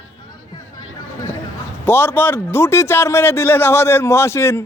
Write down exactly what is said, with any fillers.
পরপর দুটি চার মেরে দিলেন আমাদের মহসিন।